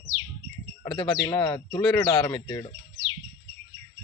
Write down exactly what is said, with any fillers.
அடுத்து பார்த்திங்கன்னா துளிரிட ஆரம்பித்து விடும்.